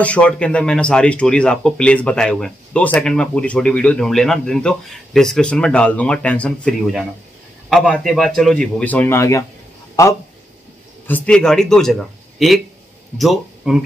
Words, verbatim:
Short के अंदर मैंने सारी स्टोरीज आपको प्लेस बताए हुए हैं, दो सेकंड में पूरी छोटी वीडियो ढूंढ लेना, नहीं तो डिस्क्रिप्शन में डाल दूंगा, टेंशन फ्री हो जाना। अब आते बात, चलो जी वो भी समझ में आ गया। अब फंसती है गाड़ी दो जगह, एक जो उनके